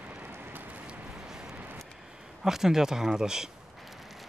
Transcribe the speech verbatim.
achtendertig aders.